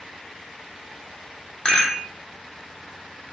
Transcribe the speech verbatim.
(no speech)